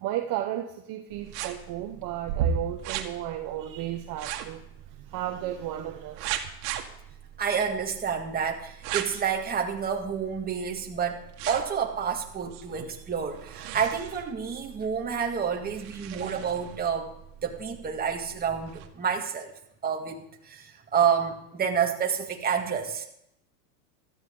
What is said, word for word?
My current city feels like home, but I also know I always have to have that wanderlust. I understand that it's like having a home base but also a passport to explore. I think for me, home has always been more about uh, the people I surround myself uh, with um, than a specific address.